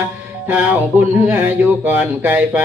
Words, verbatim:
เท้าบุญเหืออยู่ก่อนไก่ฟ้า